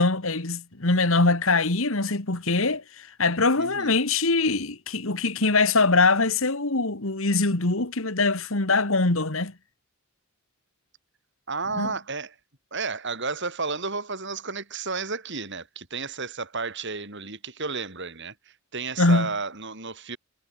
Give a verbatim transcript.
não- eles no menor vai cair, não sei por quê. Aí Uhum. provavelmente que- o que quem vai sobrar vai ser o, o Isildur, que deve fundar Gondor, né? Não? Ah, é. É, agora você vai falando, eu vou fazendo as conexões aqui, né? Porque tem essa, essa parte aí no livro, o que que eu lembro aí, né? Tem Aham. essa. No, no filme.